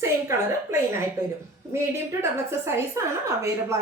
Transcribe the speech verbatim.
Same colour plain ആയിട്ട് വരും. Medium to double X സൈസാണ് അവൈലബിൾ